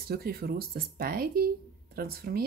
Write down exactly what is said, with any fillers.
wirklich voraus, dass beide transformiert